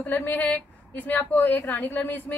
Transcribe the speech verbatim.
colour में है, इसमें आपको एक रानी कलर में इसमें